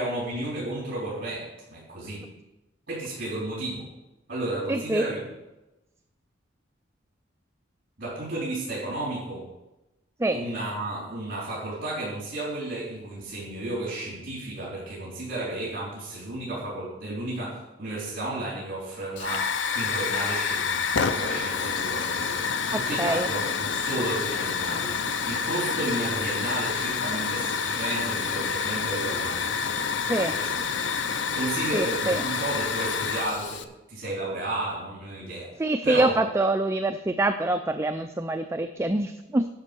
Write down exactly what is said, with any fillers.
È un'opinione controcorrente, ma è così. E ti spiego il motivo. Allora, Sì, considera sì, che dal punto di vista economico, sì, una, una facoltà che non sia quella in cui insegno io, che è scientifica, perché considera che eCampus è l'unica facoltà, è l'unica università online che offre una quinquennale scientifica, cioè scienze biologiche. Tutti ok, gli altri offrono solo triennali. Il costo di una triennale è circa millesettecento-milleottocento euro l'anno. sì, Considera sì, che sì. non so se tu hai studiato, se ti sei laureato, non ne ho idea, Sì, sì, io ho però fatto l'università, però parliamo insomma di parecchi anni fa.